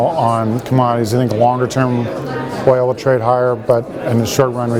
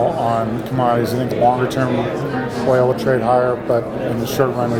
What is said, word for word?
on commodities. I think longer term oil will trade higher, but in the short run we